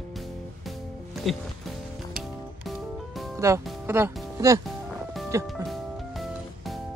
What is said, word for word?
Ih. Kata, kata, kata. Jom.